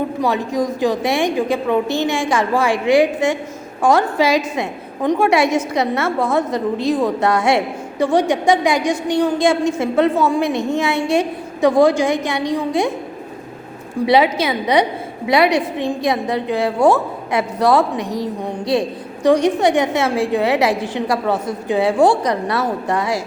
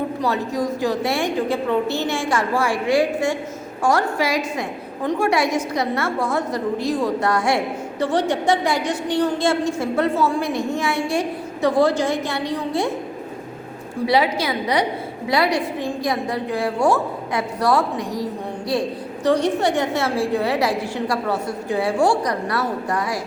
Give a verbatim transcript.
Molecules जो होते हैं जो कि प्रोटीन है, कार्बोहाइड्रेट्स है और फैट्स हैं, उनको डाइजेस्ट करना बहुत ज़रूरी होता है। तो वो जब तक डाइजेस्ट नहीं होंगे, अपनी सिंपल फॉर्म में नहीं आएंगे, तो वो जो है क्या नहीं होंगे, ब्लड के अंदर, ब्लड स्ट्रीम के अंदर जो है वो एब्जॉर्ब नहीं होंगे। तो इस वजह से हमें जो है डाइजेशन का प्रोसेस जो है वो करना होता है।